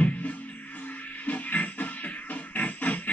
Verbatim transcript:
(no speech)